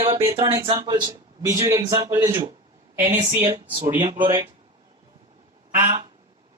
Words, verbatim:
એવા બે ત્રણ એક્ઝામ્પલ છે. બીજું એક એક્ઝામ્પલ છે, જુઓ, NaCl સોડિયમ ક્લોરાઇડ. આ